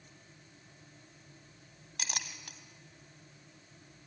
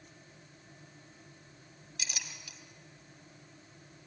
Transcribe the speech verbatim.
(no speech)